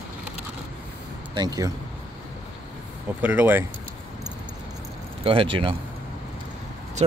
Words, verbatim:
Thank you. We'll put it away. Go ahead, Juno.